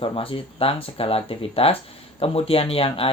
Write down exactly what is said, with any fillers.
informasi tentang segala aktivitas. Kemudian yang A